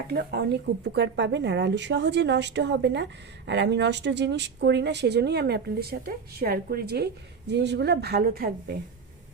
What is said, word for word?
রাখলে অনেক উপকার পাবেন আর আলু সহজে নষ্ট হবে না। আর আমি নষ্ট জিনিস করি না, সেজন্যই আমি আপনাদের সাথে শেয়ার করি যে জিনিসগুলো ভালো থাকবে।